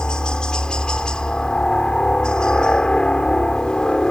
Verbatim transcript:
(no speech)